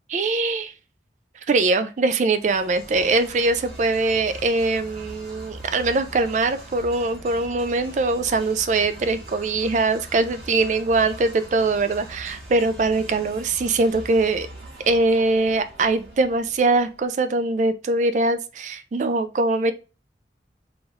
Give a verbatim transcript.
Frío, definitivamente. El frío se puede em, al menos calmar por un, por un momento usando suéteres, cobijas, calcetines, guantes, de todo, ¿verdad? Pero para el calor sí siento que eh, hay demasiadas cosas donde tú dirás, no, como me